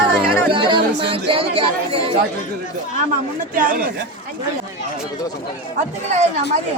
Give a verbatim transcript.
ஆமா முன்னூத்தி அறுபது பத்து கிலோ மாதிரி